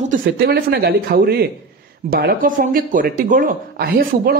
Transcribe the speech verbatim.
तू फेतेबेले फुना गाली खाऊ रे बालक फंगे करटी गोल आहे फुबल